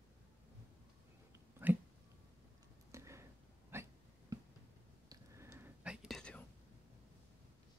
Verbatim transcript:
はいはいはい、いいですよ。